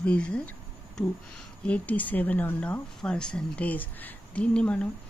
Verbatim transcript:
Division two eighty seven and half percentage. దీన్ని మనం